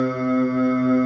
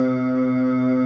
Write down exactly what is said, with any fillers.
(no speech)